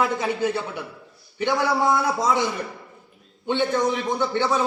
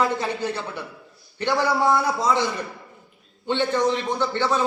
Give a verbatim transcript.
நாட்டுக்கு அனுப்பி வைக்கப்பட்டது. பிரபலமான பாடகர்கள் முல்லை சகோதரி போன்ற பிரபல